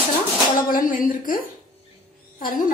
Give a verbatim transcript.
பொல பொலன்னு வெந்திருக்கு பாருங்க.